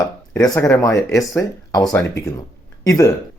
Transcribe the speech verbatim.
രസകരമായ എസ്സേ അവസാനിപ്പിക്കുന്നു. ഇത്